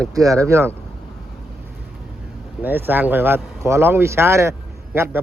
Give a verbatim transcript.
เกลือแล้วพี่น้องไหนสร้างไว้ว่าขอร้องวิชาเนี่ยงัดแบบ